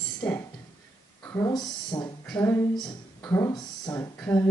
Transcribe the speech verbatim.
Step, cross, side, close, cross, side, close.